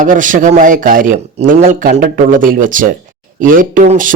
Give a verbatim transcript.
ആകർഷകമായ കാര്യം നിങ്ങൾ കണ്ടിട്ടുള്ളതിൽ വെച്ച് ഏറ്റവും